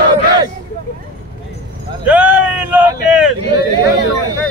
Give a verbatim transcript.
Jai Lokesh.